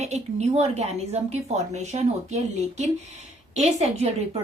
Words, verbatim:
एक new organism की formation होती है, लेकिन एसेक्सुअल रिप्रोडक्शन